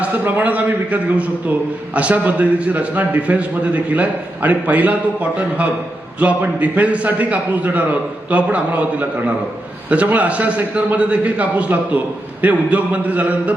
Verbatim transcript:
जास्त प्रमाणात आम्ही विकत घेऊ शकतो अशा पद्धतीची रचना डिफेन्समध्ये देखील आहे. आणि पहिला तो कॉटन हब जो आपण डिफेन्ससाठी कापूस देणार आहोत तो आपण अमरावतीला करणार आहोत. त्याच्यामुळे अशा सेक्टरमध्ये देखील कापूस लागतो. हे उद्योग मंत्री झाल्यानंतर